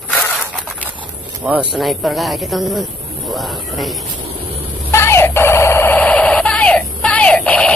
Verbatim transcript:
Oh, sniper lagi teman-teman. Wah, keren. Fire! Fire! Fire!